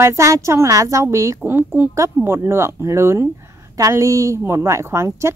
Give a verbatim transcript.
Ngoài ra trong lá rau bí cũng cung cấp một lượng lớn kali, một loại khoáng chất